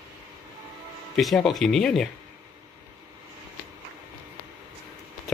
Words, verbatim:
Pisnya kok ginian ya?